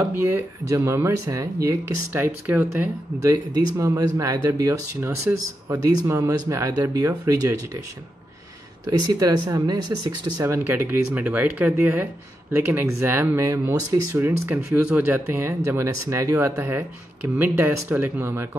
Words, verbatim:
अब ये जो मर्मर्स हैं ये किस टाइप्स के होते हैं? दीज मर्मर्स में आइदर बी ऑफ स्टेनोसिस और दीज मर्मर्स में आइदर बी ऑफ रिजर्जिटेशन। तो इसी तरह से हमने इसे सिक्स टू सेवन कैटेगरीज में डिवाइड कर दिया है। लेकिन एग्ज़ाम में मोस्टली स्टूडेंट्स कंफ्यूज हो जाते हैं जब उन्हें सिनेरियो आता है कि मिड डायस्टोलिक मर्मर